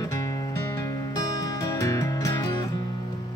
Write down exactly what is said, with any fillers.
(no speech)